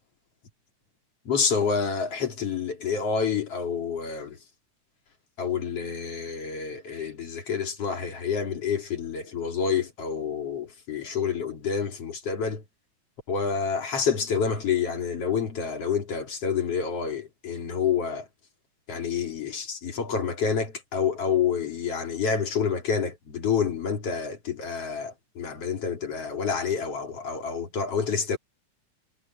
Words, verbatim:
بص، هو حته الاي اي او او ال- الذكاء الاصطناعي هيعمل ايه في ال- في الوظائف او في الشغل اللي قدام في المستقبل. وحسب استخدامك ليه، يعني لو انت لو انت بتستخدم الاي اي ان هو يعني يش- يفكر مكانك او او يعني يعمل شغل مكانك بدون ما انت تبقى ما انت تبقى ولا عليه او او او او, او, أو انت اللي